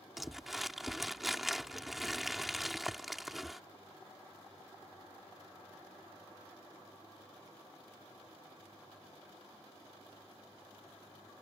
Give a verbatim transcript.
(no speech)